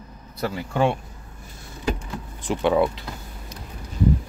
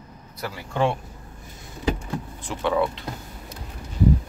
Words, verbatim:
crni krov, super auto.